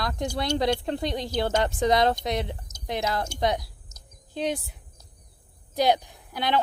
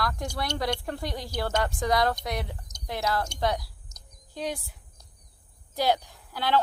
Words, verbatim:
off his wing, but it's completely healed up, so that'll fade fade out. But here's Dip, and I don't